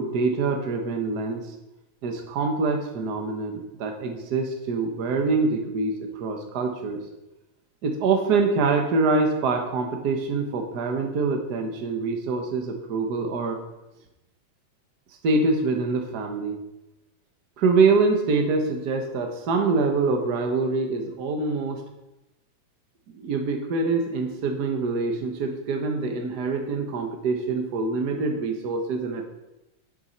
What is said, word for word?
data-driven lens is complex phenomenon that exists to varying degrees across cultures. It's often characterized by competition for parental attention, resources, approval, or status within the family. Prevalence data suggests that some level of rivalry is almost ubiquitous in sibling relationships given the inherent competition for limited resources and